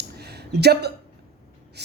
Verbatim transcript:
जब